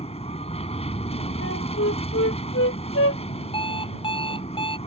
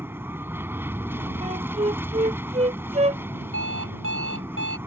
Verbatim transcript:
(no speech)